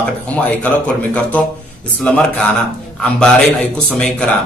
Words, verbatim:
xumo ay kala kulmi karto isla markaana cambaareen ay ku sameyn karaan